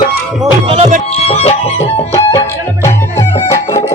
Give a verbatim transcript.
चलो बेटा।